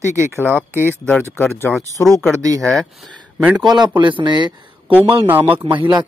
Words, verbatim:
व्यक्ति के खिलाफ केस दर्ज कर जांच शुरू कर दी है। मेंढकोला पुलिस ने कोमल नामक महिला